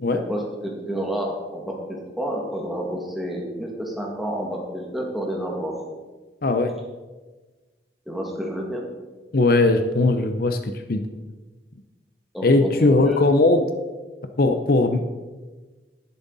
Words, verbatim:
Ouais. Poste que tu auras en bac plus trois, il faudra bosser plus de cinq ans en bac plus deux pour les avoir. Ah ouais. Tu vois ce que je veux dire? Ouais, je pense, je vois ce que tu veux dire. Donc, il Et tu vaudrait mieux recommandes pour, pour